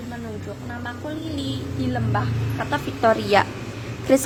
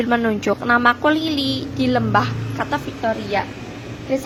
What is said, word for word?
menunjuk, namaku Lily di lembah, kata Victoria.